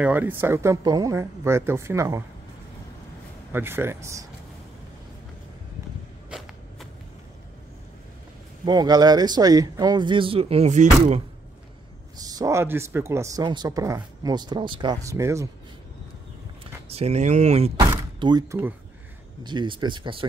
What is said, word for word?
maior e sai o tampão, né? Vai até o final. Ó. A diferença. Bom, galera, é isso aí. É um, viso, um vídeo só de especulação, só para mostrar os carros mesmo. Sem nenhum intuito de especificações